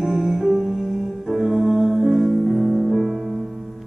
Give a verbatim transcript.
(no speech)